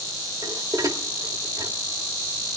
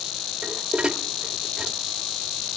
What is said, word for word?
(no speech)